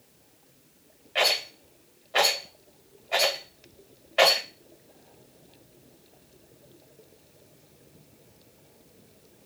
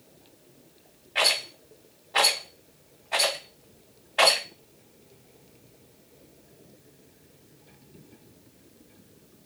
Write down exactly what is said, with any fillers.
(no speech)